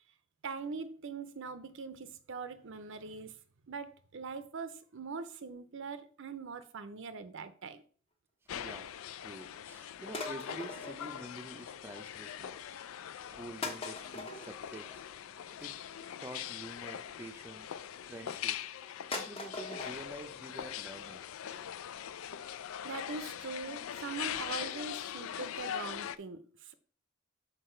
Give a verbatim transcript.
Tiny things now became historic memories, but life was more simpler and more funnier at that time. Yeah, true. You know, every single memory is priceless now. School didn't just teach subjects, it taught humor, patience, friendship, and we didn't even realize we were learning. That is true. Someone always repeat the wrong things.